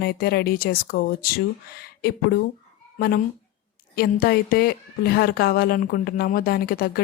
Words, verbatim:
అయితే రెడీ చేసుకోవచ్చు. ఇప్పుడు మనం ఎంత అయితే పులిహోర కావాలనుకుంటున్నామో దానికి తగ్గ